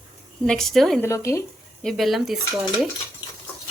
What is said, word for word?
Next ఇందులోకి ఈ బెల్లం తీసుకోవాలి.